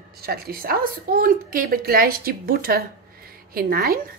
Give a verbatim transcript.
schalte ich es aus und gebe gleich die Butter hinein.